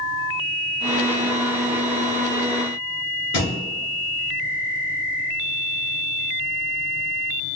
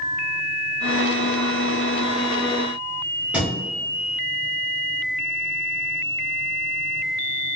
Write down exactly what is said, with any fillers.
(no speech)